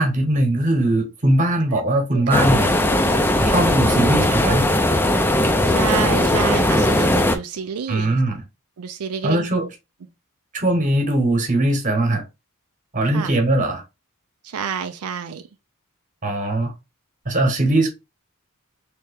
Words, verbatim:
ถามนิดหนึ่ง ก็คือคุณบ้านบอกว่า คุณบ้านเนี่ยชอบดูซีรีส์ถูกไหม? ใช่ ๆ ค่ะ ส่วนใหญ่จะดูซีรีอืม ส์ค่ะ ดูซีรีอ้าว แลส์ ้วช่วง ช ช่วงนี้ดูซีรีส์อะไรบ้างครับ? อ๋อ เล่คน่เกะ มด้วยเหรอ? ใช่ ๆ อ๋อ อา ซ อา ซีรีส์